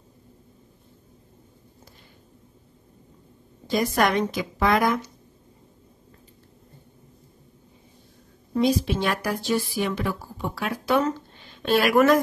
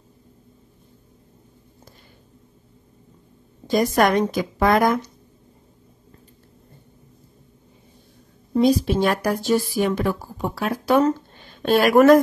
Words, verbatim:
Ya saben que para mis piñatas yo siempre ocupo cartón. En algunas